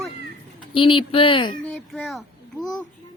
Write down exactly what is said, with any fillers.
இனிப்பு.